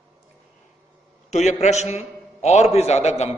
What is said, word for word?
तो ये प्रश्न और भी ज्यादा गंभीर